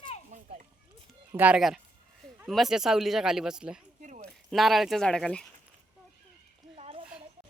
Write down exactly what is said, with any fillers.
मग काय गार गार मस्त सावलीच्या खाली बसलोय नारळाच्या झाडाखाली.